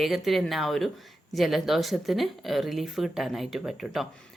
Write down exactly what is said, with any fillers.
വേഗത്തിൽ തന്നെ ആ ഒരു ജലദോഷത്തിന് റിലീഫ് കിട്ടാനായിട്ട് പറ്റും കേട്ടോ.